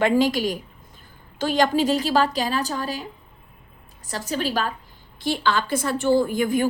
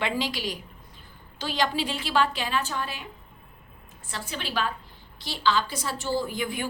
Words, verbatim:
बढ़ने के लिए। तो ये अपनी दिल की बात कहना चाह रहे हैं। सबसे बड़ी बात कि आपके साथ जो ये व्यू